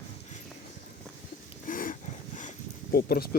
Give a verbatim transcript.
Поп розпи...